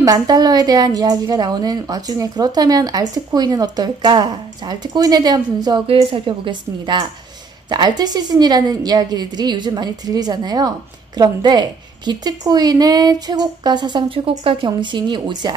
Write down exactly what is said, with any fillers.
만 달러에 대한 이야기가 나오는 와중에 그렇다면 알트코인은 어떨까? 자, 알트코인에 대한 분석을 살펴보겠습니다. 자, 알트 시즌이라는 이야기들이 요즘 많이 들리잖아요. 그런데 비트코인의 최고가, 사상 최고가 경신이 오지